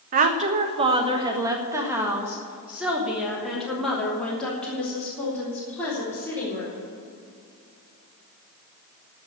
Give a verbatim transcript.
After her father had left the house Sylvia and her mother went up to Mrs. Fulton's pleasant sitting room.